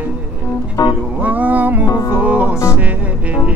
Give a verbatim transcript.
Eu amo você.